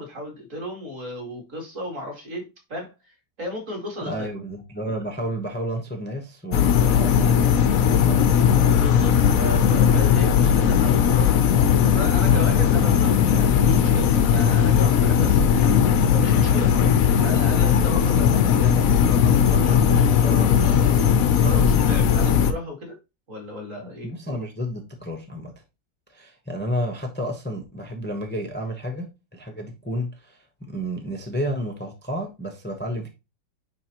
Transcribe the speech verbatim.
وتحاول تقتلهم و- وقصه وما اعرفش ايه، فاهم؟ هي ممكن القصه تختلف. ايوه بالظبط، اللي هو انا بحاول بحاول انصر ناس و... بالظبط. فكانت هي مشكلتها في الاول. انا انا كواحد انا مثلا مش مشكله، انا انا كواحد بحب ارسم، مش مشكله. هل هل انت مثلا لو عندك مثلا افكار تكرر نفس اللعب هل تكرهها وكده، ولا ولا ايه؟ بص انا مش ضد التكرار عامه، يعني انا حتى اصلا بحب لما اجي اعمل حاجه الحاجه دي تكون م- نسبيا متوقعه بس بتعلم